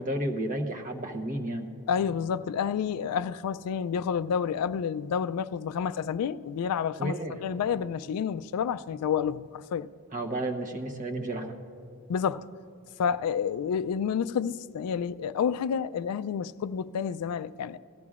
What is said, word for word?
الدوري وبيريح حبة حلوين يعني. ايوه بالظبط، الاهلي اخر خمس سنين بياخد الدوري قبل الدوري ما يخلص بخمس اسابيع، بيلعب الخمس اسابيع الباقيه بالناشئين وبالشباب عشان يسوق له حرفيا. اه وبعد الناشئين السنة دي مش هيلعب. بالظبط. فالنسخه دي استثنائيه ليه؟ اول حاجه الاهلي مش قطبه الثاني الزمالك يعني.